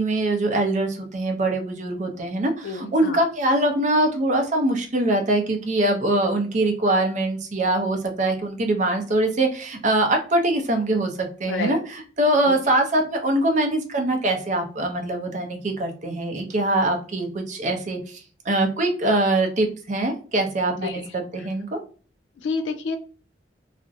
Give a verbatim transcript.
में जो एल्डर्स होते हैं, बड़े-बुजुर्ग होते हैं ना, जी, हाँ। उनका ख़्याल रखना थोड़ा-सा मुश्किल रहता है क्योंकि अब अ, उनकी रिक्वायरमेंट्स या हो सकता है कि उनकी डिमांड्स थोड़े-से अ, अटपटे किस्म के हो सकते हैं, है ना? राइट। तो अ, जी। साथ-साथ में उनको मैनेज करना कैसे आप अ, मतलब होता है ना कि करते हैं? क्या आपकी कुछ ऐसे अ, क्विक अ, टिप्स हैं, कैसे आप मैनेज जी। करते हैं इनको? जी, देखिए